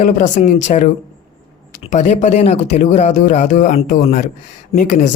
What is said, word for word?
ప్రసంగించారు. పదే పదే నాకు తెలుగు రాదు రాదు అంటూ ఉన్నారు. మీకు నిజం